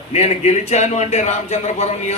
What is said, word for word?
నేను గెలిచాను అంటే రామచంద్రపురం